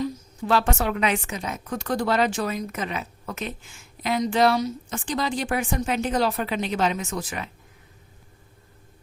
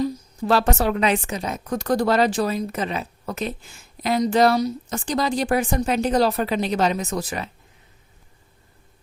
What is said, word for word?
वापस ऑर्गेनाइज कर रहा है, खुद को दोबारा ज्वाइन कर रहा है, ओके। एंड उसके बाद ये पर्सन पेंटिकल ऑफर करने के बारे में सोच रहा है।